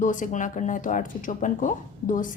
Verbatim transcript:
दो से गुणा करना है तो आठ सौ चौपन को दो से